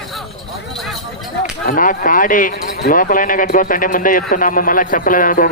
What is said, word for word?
అన్నా కాడి లోపలైనా కట్టుకోవచ్చండి, ముందే చెప్తున్నాము, మళ్ళీ చెప్పలేదు అనుకో.